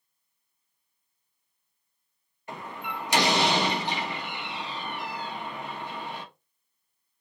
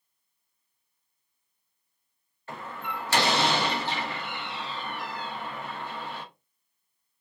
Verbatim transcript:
(no speech)